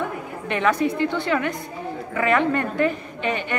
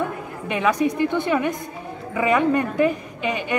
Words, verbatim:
de las instituciones realmente eh,